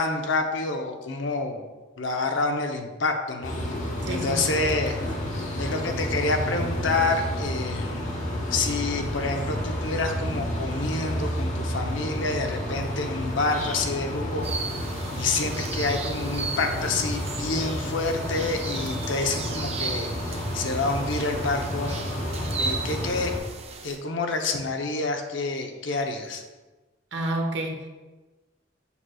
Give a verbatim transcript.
tan rápido como lo agarra el impacto, ¿no? Entonces, es lo que te quería preguntar, eh, si por ejemplo tú estuvieras como comiendo con tu familia y de repente en un barco así de lujo y sientes que hay como un impacto así bien fuerte y te dicen como que se va a hundir el barco, eh, ¿qué, qué, eh, ¿cómo reaccionarías? ¿Qué, qué harías? Ah, ok.